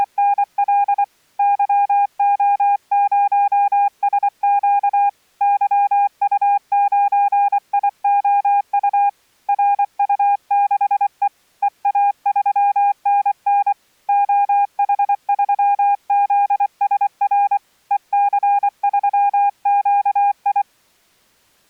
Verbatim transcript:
(no speech)